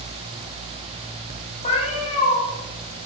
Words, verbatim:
(no speech)